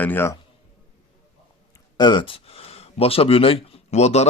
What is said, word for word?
einher. Evet. Başka bir örnek. Ve